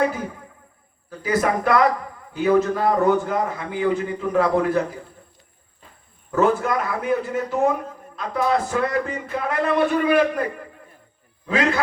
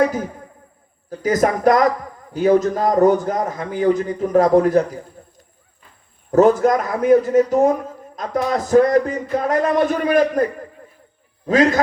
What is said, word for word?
माहिती तर ते सांगतात ही योजना रोजगार हमी योजनेतून राबवली जाते. रोजगार हमी योजनेतून आता सोयाबीन काढायला मजूर मिळत नाही. विहीर